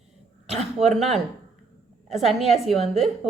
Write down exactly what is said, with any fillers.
ஒரு நாள் சன்னியாசி வந்து